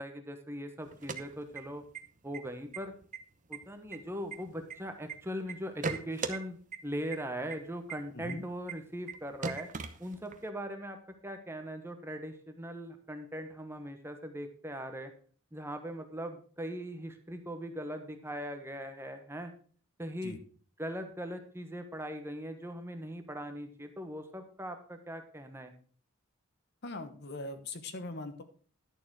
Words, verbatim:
है कि जैसे ये सब चीज़ें तो चलो हो गई, पर होता नहीं है जो वो बच्चा एक्चुअल में जो एजुकेशन ले रहा है, जो कंटेंट वो रिसीव कर रहा है, उन सब के बारे में आपका क्या कहना है? जो ट्रेडिशनल कंटेंट हम हमेशा से देखते आ रहे हैं, जहाँ पे मतलब कई हिस्ट्री को भी गलत दिखाया गया है, हैं? कहीं जी। गलत-गलत चीज़ें पढ़ाई गई हैं जो हमें नहीं पढ़ानी चाहिए, तो वो सब का आपका क्या कहना है? हाँ, व शिक्षा में मानता हूँ।